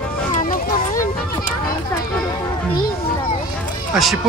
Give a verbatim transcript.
Ano ko rin? Sa kuro-kuro. Asipon.